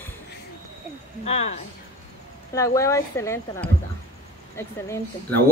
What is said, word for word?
Ah, la hueva excelente, la verdad. Excelente. La